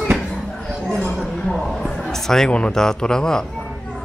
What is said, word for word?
最後のダートラは